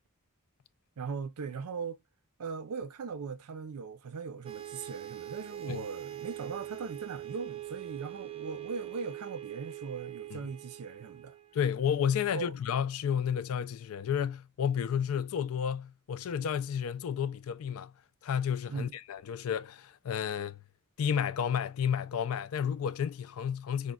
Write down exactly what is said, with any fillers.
然后对，然后呃，我有看到过他们有好像有什么机器人什么的，但是对，我没找到它到底在哪儿用，所以然后我我也我也有看过别人说有教嗯。育机器人什么的，对，我我现在就然后主要是用那个交易机器人，就是我比如说就是做多，我试着交易机器人做多比特币嘛，它就是很简嗯单，就是嗯、低买高卖，低买高卖。但如果整体行行情